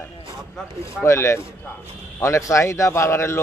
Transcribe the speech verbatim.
বুঝলেন, অনেক চাহিদা, বাজারের লোক